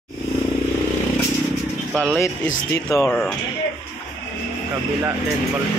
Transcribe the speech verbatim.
Palit is dito. Kabila din palit.